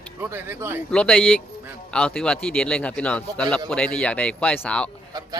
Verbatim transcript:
รถได้เล็กน้อยรถได้อีกเอาถือว่าที่เด็ดเลยครับพี่น้องสำหรับผู้ใดที่อยากได้ควายสาว